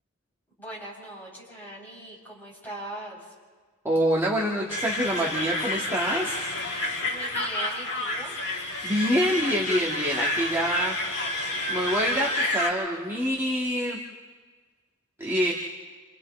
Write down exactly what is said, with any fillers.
Buenas noches, Ani, ¿cómo estás? Hola, buenas noches, Ángela María, ¿cómo estás? Muy bien, ¿y tú? Bien, bien, bien, bien. Aquí ya me voy a ir a acostar a dormir. Y